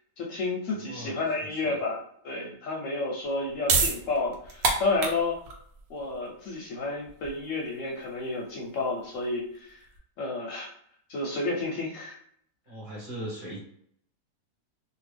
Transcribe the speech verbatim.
就听自己喜哇，欢的音乐确实，吧。对，他没有说一定要劲爆。当然咯，我自己喜欢的音乐里面可能也有劲爆的，所以呃，就是随便听听。哦，还是随